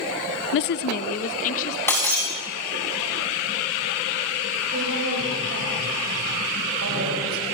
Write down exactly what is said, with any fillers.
Missus Maylie was anxious.